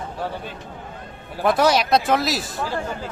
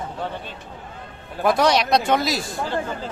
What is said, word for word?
কত? একটা চল্লিশ।